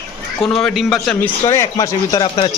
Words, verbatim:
কোনোভাবে ডিম বাচ্চা মিস করে এক মাসের ভিতরে আপনারা